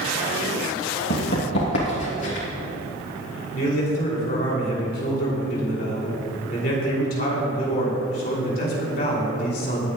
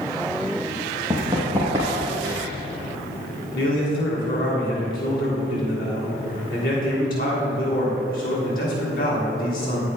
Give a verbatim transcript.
Nearly a third of her army had been killed or wounded in the battle, and yet they retired with little or showed a desperate valor of these sons.